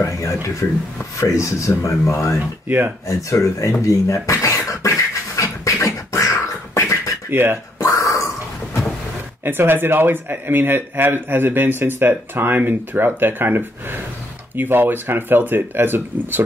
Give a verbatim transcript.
trying out different phrases in my mind. Yeah. And sort of envying that. Yeah. And so has it always, I mean, has, has it been since that time and throughout that kind of, you've always kind of felt it as a sort of